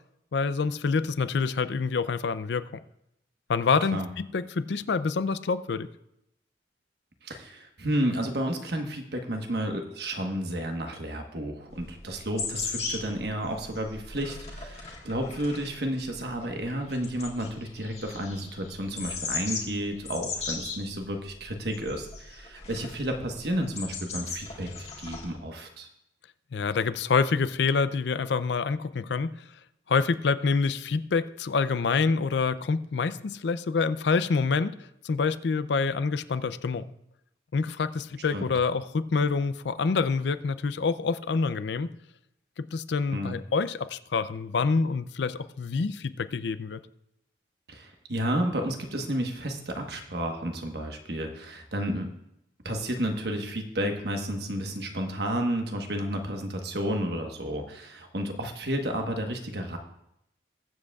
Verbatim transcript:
weil sonst verliert es natürlich halt irgendwie auch einfach an Wirkung. Wann war denn Klar. Feedback für dich mal besonders glaubwürdig? Hm, also bei uns klang Feedback manchmal schon sehr nach Lehrbuch und das Lob, das wirkte dann eher auch sogar wie Pflicht. Glaubwürdig finde ich es aber eher, wenn jemand natürlich direkt auf eine Situation zum Beispiel eingeht, auch wenn es nicht so wirklich Kritik ist. Welche Fehler passieren denn zum Beispiel beim Feedback geben oft? Ja, da gibt es häufige Fehler, die wir einfach mal angucken können. Häufig bleibt nämlich Feedback zu allgemein oder kommt meistens vielleicht sogar im falschen Moment, zum Beispiel bei angespannter Stimmung. Ungefragtes Feedback Stimmt. oder auch Rückmeldungen vor anderen wirken natürlich auch oft unangenehm. Gibt es denn bei Mhm. euch Absprachen, wann und vielleicht auch wie Feedback gegeben wird? Ja, bei uns gibt es nämlich feste Absprachen zum Beispiel. Dann passiert natürlich Feedback meistens ein bisschen spontan, zum Beispiel nach einer Präsentation oder so. Und oft fehlt aber der richtige Rahmen.